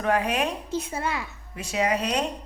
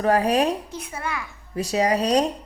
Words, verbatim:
आहे तिसरा विषय आहे